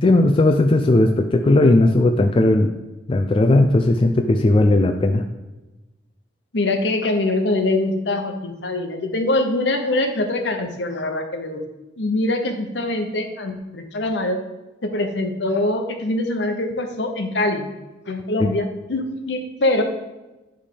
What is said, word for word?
Sí, me gustó bastante su espectáculo y no estuvo tan caro el- la entrada, entonces siento que sí vale la pena. Mira que, que a mi novio también le gusta Joaquín Sabina. Yo tengo alguna una que otra canción, la verdad, que me gusta. Y mira que justamente Andrés Calamaro se presentó este fin de semana que pasó en Cali, aquí en Sí. Colombia. Y, pero